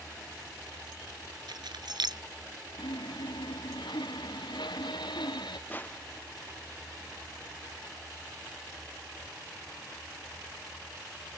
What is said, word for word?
(no speech)